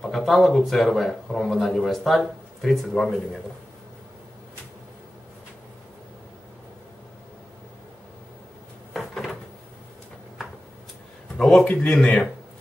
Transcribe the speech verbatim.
По каталогу цэ эр вэ хромванадиевая сталь тридцать два миллиметра. Головки длинные.